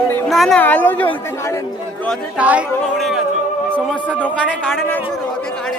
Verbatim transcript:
না না আলো জ্বলতে কারেন্ট রথে সমস্ত দোকানে কারেন্ট আছে, রথে কারেন্ট